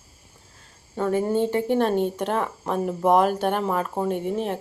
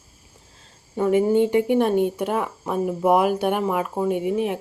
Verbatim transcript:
ನೋಡಿ ನೀಟಾಗಿ ನಾನು ಈ ಥರ ಒಂದು ಬಾಲ್ ಥರ ಮಾಡ್ಕೊಂಡಿದ್ದೀನಿ.